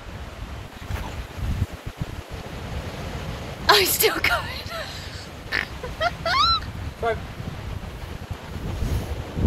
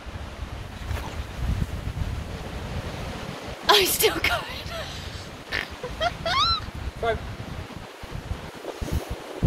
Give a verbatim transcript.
I'm still going. So